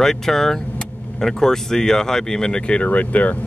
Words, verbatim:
right turn, and of course the uh, high beam indicator right there.